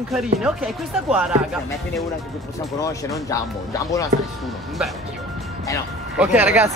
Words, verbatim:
Carine, ok, questa qua, raga. Mettene una che possiamo conoscere, non Jumbo. Jumbo non la sa nessuno. Beh, eh no. Ok, ragazzi.